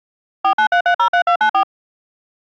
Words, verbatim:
(no speech)